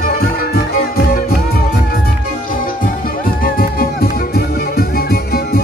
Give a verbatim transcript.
(no speech)